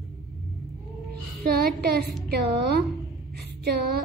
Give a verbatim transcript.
Stir, stir, stir